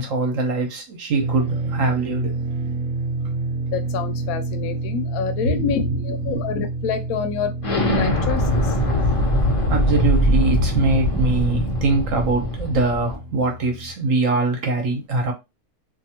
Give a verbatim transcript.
all the lives she could have lived. That sounds fascinating. Uh, did it make you uh, reflect on your own life choices? Absolutely, it's made me think about the what ifs we all carry around